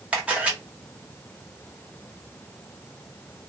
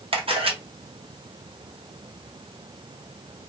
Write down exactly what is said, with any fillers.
(no speech)